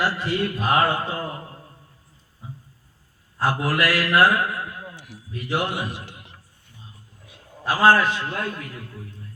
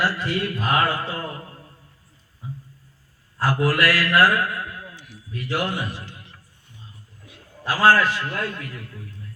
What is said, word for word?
નથી ભાળતો આ બોલે નર બીજો નથી તમારા સિવાય બીજું કોઈ